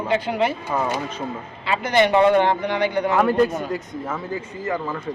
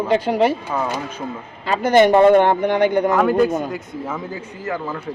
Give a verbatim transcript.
দেখছেন ভাই? হ্যাঁ অনেক সুন্দর। আপনি দেখেন ভালো করে, আপনি না দেখলে তো আমি দেখছি দেখছি আমি দেখছি আর মানুষ